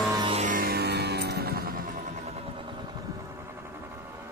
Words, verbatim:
(no speech)